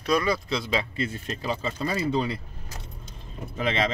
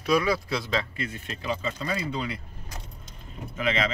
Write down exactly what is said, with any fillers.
törlött, közben kézifékkel akartam elindulni, de legalább